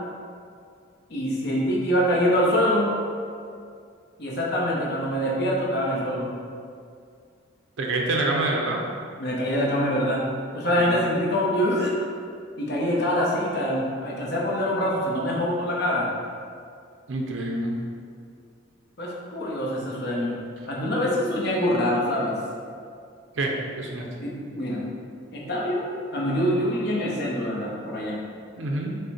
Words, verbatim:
y sentí que iba cayendo al suelo. Y exactamente cuando me despierto estaba en el suelo. ¿Te caíste en la cama de verdad? Me caí de la cama de verdad. Yo solamente sentí como que y caí de cara así, que alcancé a poner los brazos y no me jodó por la cara. Increíble. Pues curioso ese sueño. Alguna vez soñé algo raro, ¿sabes? ¿Qué? ¿Qué soñaste? Mira, estaba cuando yo, yo vivía en el centro, ¿verdad? Por allá. Uh -huh.